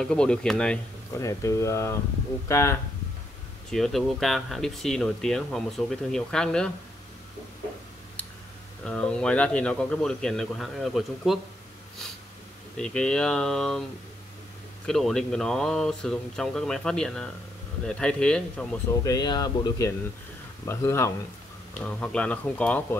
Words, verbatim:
Cái bộ điều khiển này có thể từ uh, u ca, chủ yếu từ u ca, hãng Lipsy nổi tiếng, hoặc một số cái thương hiệu khác nữa. Uh, ngoài ra thì nó có cái bộ điều khiển này của hãng uh, của Trung Quốc. Thì cái uh, cái độ ổn định của nó sử dụng trong các máy phát điện uh, để thay thế cho một số cái uh, bộ điều khiển mà hư hỏng uh, hoặc là nó không có của